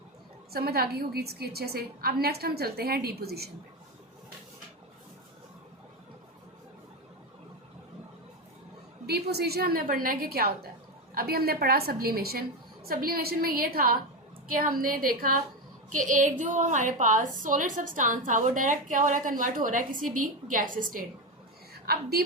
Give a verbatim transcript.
समझ आ गई होगी इसकी अच्छे से। अब नेक्स्ट हम चलते हैं डी पोजीशन पे। डी पोजीशन हमने पढ़ना है कि क्या होता है। अभी हमने पढ़ा सब्लिमेशन। सब्लिमेशन में ये था कि हमने देखा कि एक जो हमारे पास सॉलिड सब्सटेंस था वो डायरेक्ट क्या हो रहा है, कन्वर्ट हो रहा है किसी भी गैस स्टेट। अब डी